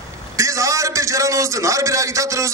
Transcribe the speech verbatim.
Biz her bir ceren ozdun, her bir agitator